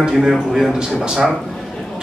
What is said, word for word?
Tiene ocurrentes que pasar.